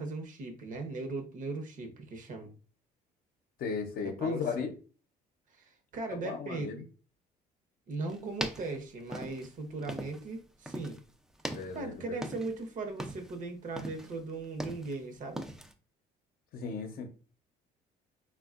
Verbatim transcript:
fazer um chip, né? Neuro, neurochip, que chama. Sei, Dá sei. pra Paulo usar. usaria? Cara, Pra uma depende. dele? Não como teste, mas futuramente, sim. Cara, Beleza, porque deve ser beleza. muito foda você poder entrar dentro de um, de um game, sabe? Sim, sim.